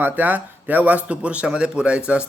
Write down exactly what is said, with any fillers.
त्या त्या वास्तुपुरुषामध्ये पुरायचं असतं.